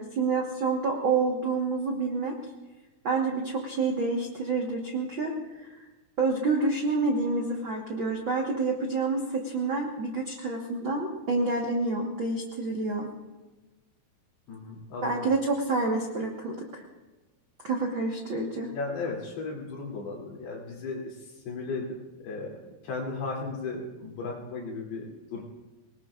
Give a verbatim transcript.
simülasyonda olduğumuzu bilmek bence birçok şeyi değiştirirdi. Çünkü özgür düşünemediğimizi fark ediyoruz. Belki de yapacağımız seçimler bir güç tarafından engelleniyor, değiştiriliyor. Hı hı, Belki de çok serbest bırakıldık. Kafa karıştırıcı. Yani evet, şöyle bir durum da olabilir. Yani bizi simüle edip e, kendi halimize bırakma gibi bir durum